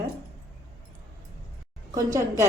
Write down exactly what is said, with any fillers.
కొంచెం